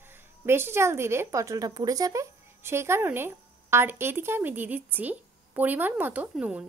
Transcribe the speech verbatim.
বেশি জাল দিলে পটলটা পুড়ে যাবে, সেই কারণে। আর এদিকে আমি দিয়ে দিচ্ছি পরিমাণ মতো নুন।